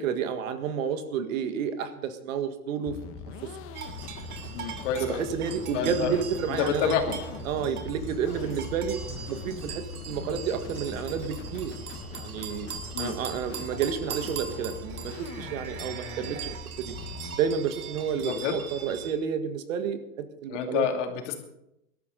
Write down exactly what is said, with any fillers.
الفكرة دي أو عن هم وصلوا لإيه، إيه أحدث ما وصلوا له في تخصصهم. إمم، كويس أوي. فباحس إن هي دي بجد دي اللي بتفرق معايا أنت عن الإعلانات. بتتابعهم. آه، يمكن LinkedIn بالنسبة لي مفيد في حتة المقالات دي أكتر من الإعلانات بكتير. يعني أنا إمم. أ أنا ما جاليش من عليه شغل قبل كده، ما شُفتش يعني أو ما اهتمتش بالحتة دي. دايمًا باشوف إن هو ده بجد؟ النقطة الرئيسية ليّا بالنسبة لي حتة يعني أنت المقالات. بتس